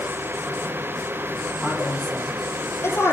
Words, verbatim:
It's hard.